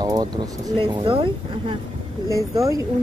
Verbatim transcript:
a otros. Así les como... doy, ajá, les doy un